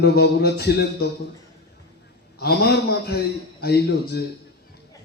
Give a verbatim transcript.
বাবুরা ছিলেন তখন আমার মাথায় আইলো যে